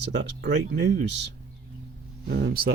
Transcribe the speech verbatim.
So that's great news. Um, so